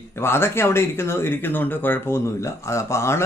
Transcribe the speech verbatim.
അപ്പോൾ അതൊക്കെ അവിടെ ഇരിക്കുന്നു ഇരിക്കുന്നതുകൊണ്ട് കുഴപ്പമൊന്നുമില്ല. അപ്പോൾ ആൾ